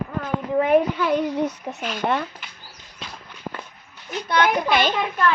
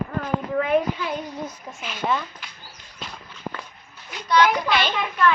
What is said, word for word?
ఇది white hibiscus అంట. కాకరకాయ